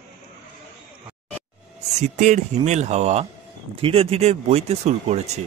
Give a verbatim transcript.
শীতের হিমেল হাওয়া ধীরে ধীরে বইতে শুরু করেছে।